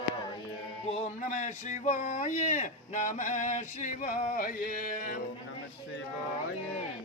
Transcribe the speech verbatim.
ஓம் நம சிவாய நம சிவாய நம சிவாய